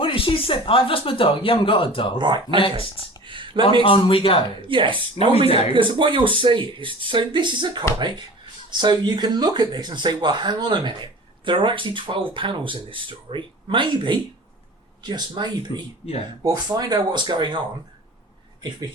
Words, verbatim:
What did she say? I've lost my dog. You haven't got a dog. Right. Next. Okay. Let on, me on we go. Yes. No, on we, we go. Because what you'll see is, so this is a comic. So you can look at this and say, well, hang on a minute. There are actually twelve panels in this story. Maybe, just maybe, yeah, we'll find out what's going on if we